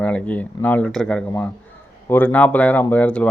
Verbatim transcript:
வேலைக்கு நாலு லிட்டர் கறக்குமா, ஒரு நாற்பதாயிரம் ஐம்பதாயிரத்தில்